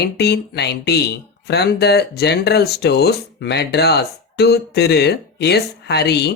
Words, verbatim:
nineteen ninety. From the General Stores, Madras, to Thiru S. Hari